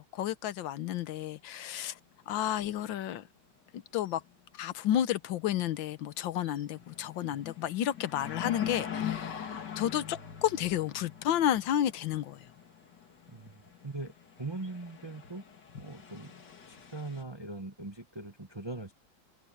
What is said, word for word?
거기까지 왔는데 아 이거를 또 막 다 부모들이 보고 있는데 뭐 "저건 안 되고 저건 안 되고." 막 이렇게 말을 하는 게 저도 쪼끔 되게 너무 불편한 상황이 되는 거예요. 음 근데 부모님들도 뭐 좀 식사나 이런 음식들을 좀 조절하시